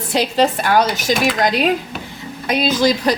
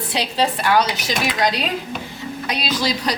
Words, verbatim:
Take this out. It should be ready. I usually put